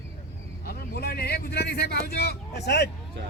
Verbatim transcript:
આપણે બોલાવી લે. એ ગુજરાતી સાહેબ આવજો. સાહેબ